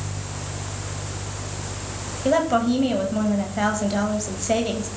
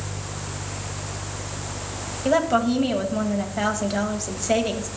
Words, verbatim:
He left Bohemia with more than a thousand dollars in savings